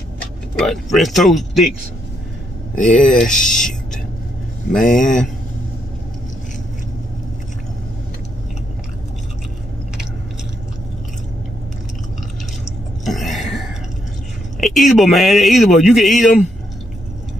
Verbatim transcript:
Like fresh toast sticks. Yeah, shoot. Man. They're eatable, man. They're eatable. You can eat them.